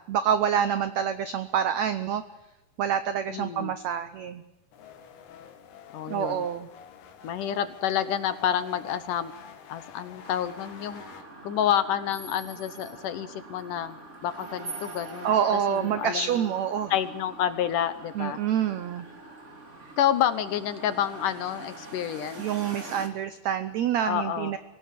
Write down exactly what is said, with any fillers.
Baka wala naman talaga siyang paraan 'no, wala talaga siyang Mm. pamasahe. Oo, 'yun. Oo. Mahirap talaga na parang mag-asam as anong tawag nun, yung gumawa ka ng ano sa sa sa isip mo na baka ganito, gano'n, ta's Oo, hindi mo alam mag-assume, yung oo. side nung kabila, 'di ba? Mm. Ikaw ba may ganyan ka bang ano, experience? Yung misunderstanding na hindi Oo. na